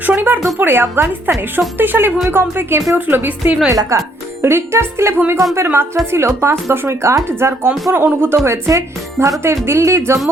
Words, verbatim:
শনিবার দুপুরে আফগানিস্তানে শক্তিশালী ভূমিকম্পে কেঁপে উঠল বিস্তীর্ণ এলাকা। রিক্টার স্কেলে ভূমিকম্পের মাত্রা ছিল পাঁচ দশমিক আট, যার কম্পন অনুভূত হয়েছে ভারতের দিল্লি, জম্মু